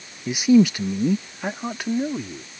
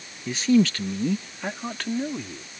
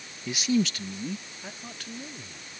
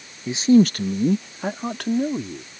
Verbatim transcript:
It seems to me I ought to know you.